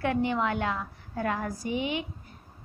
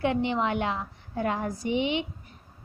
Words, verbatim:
करने वाला, राज़िक